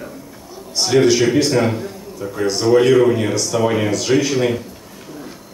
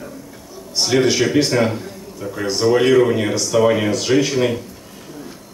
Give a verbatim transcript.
Следующая песня, такое завуалирование расставания с женщиной.